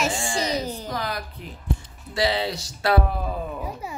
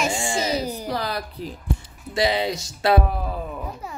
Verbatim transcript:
Desce. Bloque. Desce.